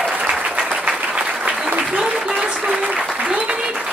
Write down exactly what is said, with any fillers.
Een groot applaus voor Dominique.